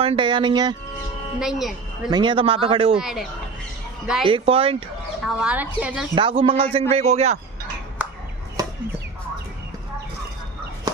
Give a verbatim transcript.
Point है या नहीं है? नहीं है। नहीं है तो वहाँ पे खड़े हो। एक पॉइंट हमारा चैनल डाकू मंगल सिंह पे एक हो गया।